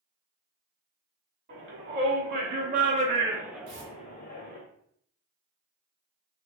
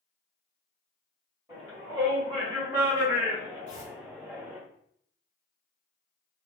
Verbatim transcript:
All the humanities